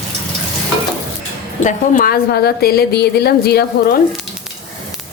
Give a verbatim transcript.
দেখো মাছ ভাজা তেলে দিয়ে দিলাম জিরা ফোড়ন,